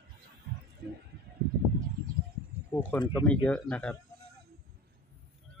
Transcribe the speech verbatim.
ผู้คนก็ไม่เยอะนะครับ